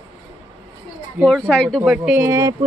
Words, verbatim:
Four side दुपट्टे हैं।